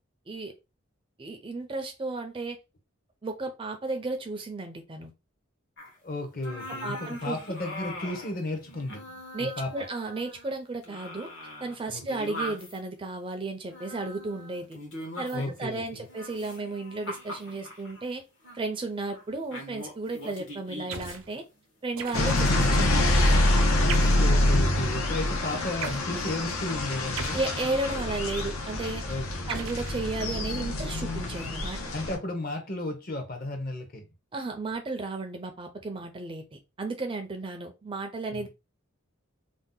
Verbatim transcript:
ఈ ఈ ఇంట్రెస్ట్‌తో అంటే ఒక పాప దగ్గర చూసిందండి తను. ఓకే. ఒక ఓకే. ఇంకొక పాపని పాప చూసి దగ్గర చూసి ఇది నేర్చుకుంది. ఈ పాప. నేర్చుకో ఆ! నేర్చుకోవడం కూడా కాదు. తను ఫస్ట్ అడిగేది తనది కావాలి అని చెప్పేసి అడుగుతూ ఉండేది. తర్వాత ఓకే. సరే అని ఓకే. చెప్పేసి ఇలా మేము ఇంట్లో డిస్కషన్ చేస్తూ ఉంటే ఫ్రెండ్స్ ఉన్నప్పుడు ఫ్రెండ్స్‌కి కూడా ఇట్లా చెప్పాము. ఇలా ఇలా అంటే ఫ్రెండ్ వాళ్ళే చెప్పించారనమాట. ఓకే. ఓకే. ఎప్పుడైతే పాప అది చూసి ఏడుస్తూ ఉండేదండి? ఏ ఏడవడం అలా లేదు. అంటే ఓకే. తను కూడా చెయ్యాలి అనేది ఇంట్రెస్ట్ చూపించేదనమాట. అంటే అప్పుడు మాటలు వచ్చు ఆ పదహారు నెలలకే. అహా! మాటలు రావండి. మా పాపకి మాటలు లేటే. అందుకనే అంటున్నాను. మాటలనేది